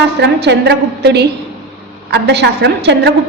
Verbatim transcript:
శాస్త్రం చంద్రగుప్తుడి అర్థశాస్త్రం చంద్రగుప్తుడి